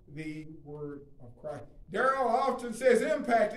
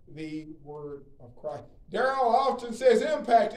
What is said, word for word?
the word of Christ. Darrell often says impact.